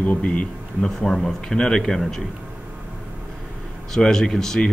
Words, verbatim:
will be in the form of kinetic energy. So as you can see here,